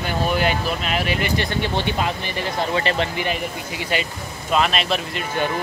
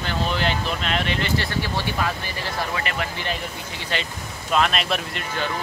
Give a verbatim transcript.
में हो या इंदौर में आए, रेलवे स्टेशन के बहुत ही पास में देखिए सरवटे बन भी रहा है इधर पीछे की साइड, तो आना एक बार विजिट जरूर